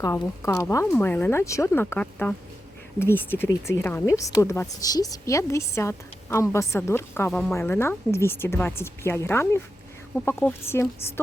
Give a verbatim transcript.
каву. Кава мелена, чорна карта. двісті тридцять грамів, сто двадцять шість п'ятдесят. Амбасадор кава мелена, двісті двадцять п'ять грамів в упаковці, сто